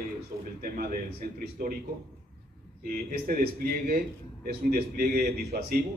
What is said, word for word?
sobre el tema del centro histórico. Este despliegue es un despliegue disuasivo.